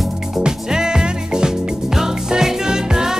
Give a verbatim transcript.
Say, don't say goodnight.